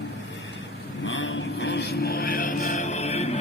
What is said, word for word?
(no speech)